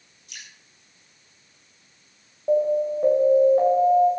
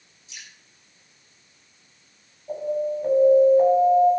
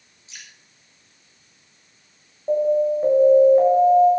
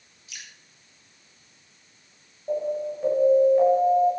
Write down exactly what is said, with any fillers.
(no speech)